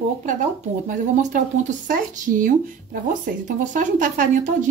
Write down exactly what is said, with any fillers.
pouco pra dar o ponto, mas eu vou mostrar o ponto certinho pra vocês. Então, vou só juntar a farinha todinha.